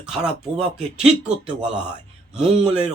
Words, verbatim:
খারাপ প্রভাবকে ঠিক করতে বলা হয়। মঙ্গলের